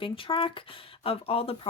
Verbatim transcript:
keeping track of all the